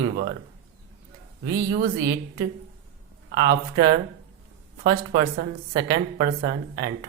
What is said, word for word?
verb. We use it after first person, second person and